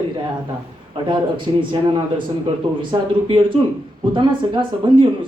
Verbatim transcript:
કરી રહ્યા હતા. અઢાર અક્ષની સેનાના દર્શન કરતો વિષાદરૂપી અર્જુન પોતાના સગા સંબંધીઓનું